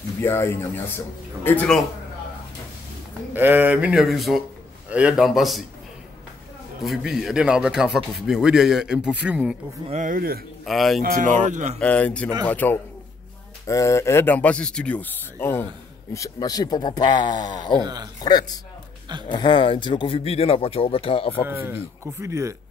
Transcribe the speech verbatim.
bibia ye nyame asem eti no eh me nua bi so eh dambasi Kofi B e dey na obeka fa Kofi B we dey ye empofiri mu eh we dey ah inti no eh inti no pacho eh eh dambasi studios oh machine papa pa oh correct aha inti no Kofi B dey na pacho obeka afa Kofi B Kofi dey